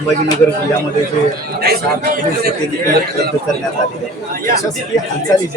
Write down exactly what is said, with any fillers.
संभाजीनगर जिल्ह्यामध्ये जे सात पोलीस रद्द करण्यात आलेले प्रशासकीय हालचाली